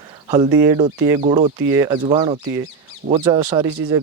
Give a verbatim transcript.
हल्दी ऐड होती है, गुड़ होती है, अजवाइन होती है, वो सारी चीज़ें